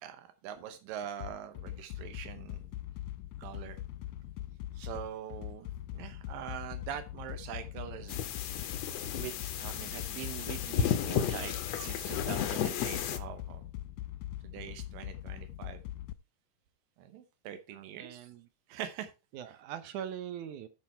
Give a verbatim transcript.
Uh, that was the registration color. So yeah, uh, that motorcycle is with I mean has been with me for like since two thousand eight. How, how today is twenty twenty-five. I think thirteen years. And yeah, actually,